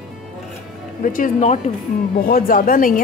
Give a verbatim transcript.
Which is not बहुत ज़्यादा नहीं है।